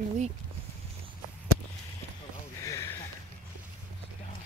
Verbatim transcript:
Leak.